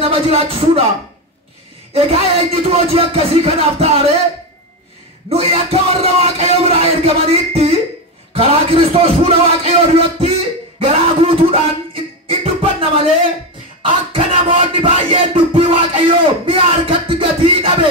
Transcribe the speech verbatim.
nama jiraachisuudha. Egaa eenyutu hojii akkasii kanaaf taare nuyi akka warra Waaqayyo biraa ergamanitti karaa Kiristoos fuula Waaqayyo duratti garaa guutuudhaan hin dubbanna malee akka namoonni baay'een dubbii Waaqayyo mi'a harkatti gatii dhabe